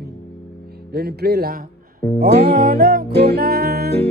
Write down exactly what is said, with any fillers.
Then you play la. Oh no, Kona.